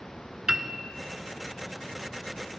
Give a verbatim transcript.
(no speech)